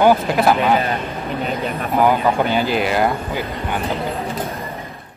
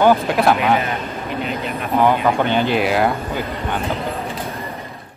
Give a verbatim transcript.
Oh, speknya sama. Ini aja covernya. Oh, covernya aja ya. Wih, mantap ya.